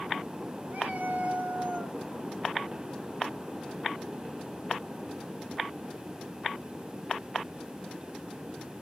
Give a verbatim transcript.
(no speech)